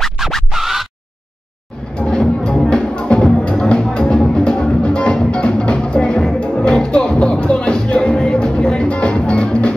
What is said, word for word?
Кто, кто, кто начнет?